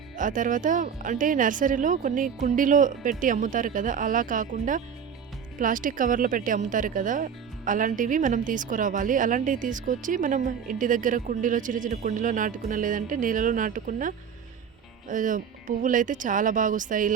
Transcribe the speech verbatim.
ఆ తర్వాత అంటే నర్సరీలో కొన్ని కుండీలో పెట్టి అమ్ముతారు కదా, అలా కాకుండా ప్లాస్టిక్ కవర్లో పెట్టి అమ్ముతారు కదా, అలాంటివి మనం తీసుకురావాలి. అలాంటివి తీసుకొచ్చి మనం ఇంటి దగ్గర కుండీలో చిన్న చిన్న కుండీలో నాటుకున్న, లేదంటే నేలలో నాటుకున్న పువ్వులు అయితే చాలా బాగా వస్తాయి.